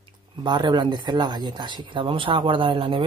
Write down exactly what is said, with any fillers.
va a reblandecer la galleta, así que la vamos a guardar en la nevera.